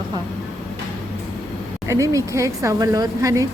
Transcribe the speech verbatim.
ค่ะอันนี้มีเค้กสับปะรดฮันนี่